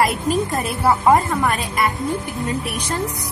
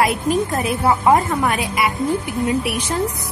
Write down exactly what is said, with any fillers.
brightening करेगा और हमारे एक्ने पिगमेंटेशन